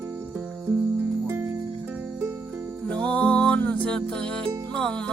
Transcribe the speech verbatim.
นอนเสียเถิดน้อง